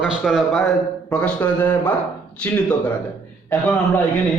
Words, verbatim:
প্রকাশ করা বা প্রকাশ করা যায় বা চিহ্নিত করা যায়। এখন আমরা এখানে